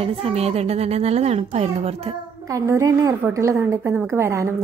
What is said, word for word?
സമയമായതുകൊണ്ട് തന്നെ നല്ല തണുപ്പായിരുന്നു പുറത്ത്. കണ്ണൂർ തന്നെ എയർപോർട്ടുള്ളതുകൊണ്ട് ഇപ്പം നമുക്ക് വരാനും